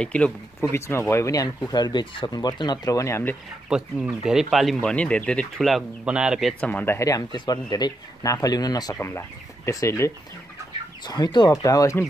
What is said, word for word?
एक किलोको बिचमा भयो भने हामी कुखुराहरू बेचिसक्नुपर्छ, नत्र भने हामीले धेरै पाल्यौँ भने धेरै धेरै ठुला बनाएर बेच्छौँ भन्दाखेरि हामी त्यसबाट धेरै नाफा ल्याउन नसकौँला। त्यसैले छैटौँ हप्ता